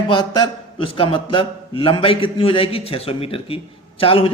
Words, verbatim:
बहत्तर, तो इसका मतलब लंबाई कितनी हो जाएगी, छह सौ मीटर की। चाल हो